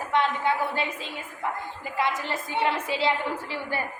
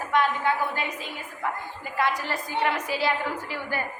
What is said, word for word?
அதுக்காக உதவி செய்யுங்க சப்பா. இந்த காய்ச்சலில் சீக்கிரமாக சரியாகணும்னு சொல்லி உத